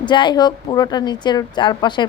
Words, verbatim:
যাই হোক, পুরোটা নিচের চারপাশের